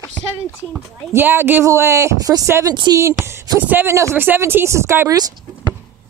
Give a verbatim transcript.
seventeen likes. Yeah, giveaway for seventeen, for seven, no, for seventeen subscribers.